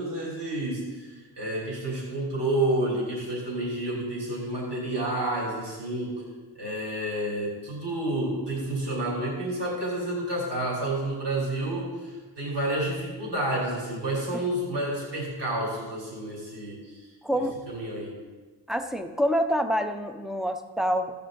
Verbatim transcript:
às vezes, eh, questões de controle, questões também de obtenção de materiais, assim, eh, tudo tem funcionado bem, porque a gente sabe que às vezes a educa a saúde no Brasil tem várias dificuldades, assim. Quais são os maiores percalços, assim, nesse nesse Como, caminho aí? assim, como eu trabalho no, no hospital